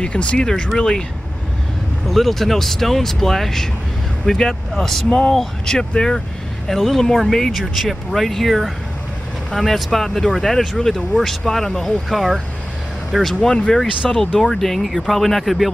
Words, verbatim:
You can see there's really little to no stone splash. We've got a small chip there and a little more major chip right here on that spot in the door. That is really the worst spot on the whole car. There's one very subtle door ding you're probably not going to be able